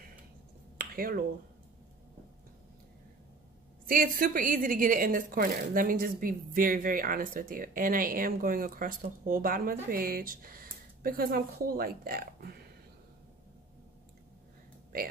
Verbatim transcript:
Hello. See, it's super easy to get it in this corner. Let me just be very, very honest with you. And I am going across the whole bottom of the page because I'm cool like that.